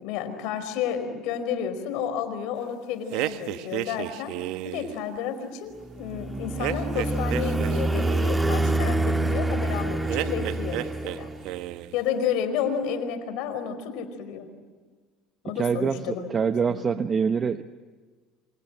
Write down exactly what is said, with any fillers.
Yani karşıya gönderiyorsun, o alıyor, onu kelimeye döküyor derken bir de telgraf için ımm, insanlar postaneye gidiyor. Ya da görevli onun evine kadar o notu götürüyor. O da Telgraf sonuçta za burada telgraf zaten evlere